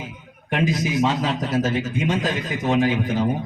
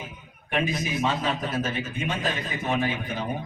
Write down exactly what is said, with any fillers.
ಖಂಡಿಸಿ ಮಾತನಾಡ್ತಕ್ಕಂಥ ವ್ಯಕ್ತಿ ಧೀಮಂತ ವ್ಯಕ್ತಿತ್ವವನ್ನು ಇವತ್ತು ನಾವು